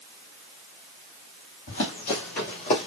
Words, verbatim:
(no speech)